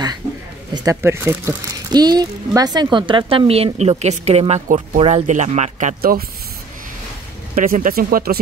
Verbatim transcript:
Está perfecto. Y vas a encontrar también lo que es crema corporal de la marca Dove. Presentación cuatrocientos